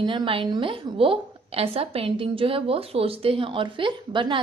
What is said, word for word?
inner mind में वो ऐसा पेंटिंग जो है वो सोचते हैं और फिर बनाते